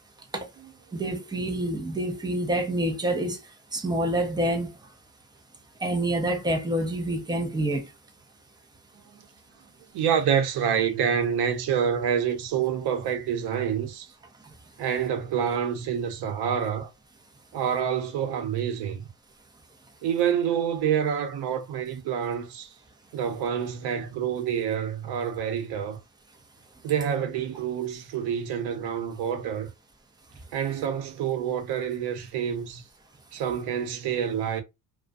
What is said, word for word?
They feel they feel that nature is smaller than any other technology we can create. Yeah, that's right. And nature has its own perfect designs, and the plants in the Sahara are also amazing. Even though there are not many plants, the ones that grow there are very tough. They have a deep roots to reach underground water, and some store water in their stems. Some can stay alive